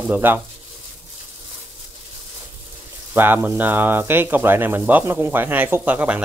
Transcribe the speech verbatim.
không được đâu. Và mình cái công đoạn này mình bóp nó cũng khoảng hai phút thôi các bạn.